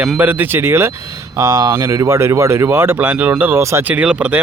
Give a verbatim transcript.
ചെമ്പരത്തി ചെടികൾ, അങ്ങനെ ഒരുപാട് ഒരുപാട് ഒരുപാട് പ്ലാന്റുകളുണ്ട്. റോസാ ചെടികൾ പ്രത്യേകം